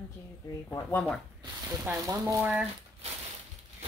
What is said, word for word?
One, two, three, four. One more. We'll find one more.